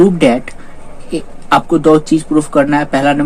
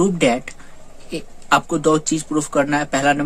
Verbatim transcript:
Prove that आपको दो चीज प्रूफ करना है। पहला